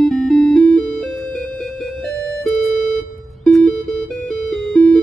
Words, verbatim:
(no speech)